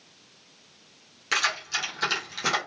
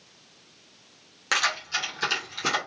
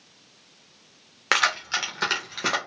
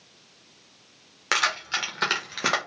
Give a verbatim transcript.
(no speech)